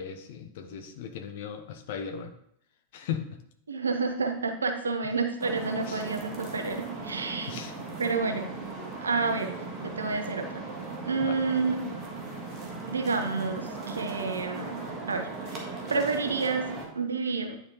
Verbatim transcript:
Sí, entonces le tienes miedo a Spider-Man. Más o menos, pero eso no puede ser un superhéroe. Pero bueno, a ver, ¿qué te voy a decir ahora? Mm, digamos que, a ver, ¿preferirías vivir